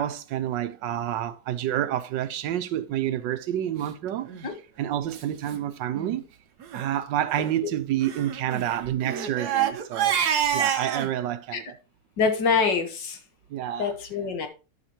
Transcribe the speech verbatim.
I was spending like uh, a year of exchange with my university in Montreal, and also spending time with my family. Uh, but I need to be in Canada the next year again. So yeah, I, I really like Canada. That's nice. Yeah. That's really nice.